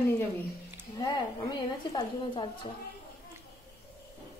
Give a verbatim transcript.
নিয়ে যাবি? হ্যাঁ আমি এনেছি তার জন্য চার চা।